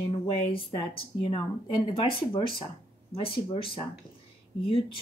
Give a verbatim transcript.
in ways that, you know, and vice versa, vice versa. You